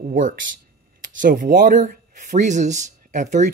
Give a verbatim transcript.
works. So if water freezes at thirty-two